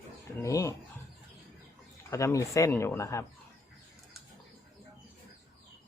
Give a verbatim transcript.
ตัวนี้เขาจะมีเส้นอยู่นะครับ